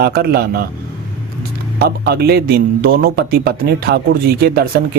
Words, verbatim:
कर लाना। अब अगले दिन दोनों पति पत्नी ठाकुर जी के दर्शन के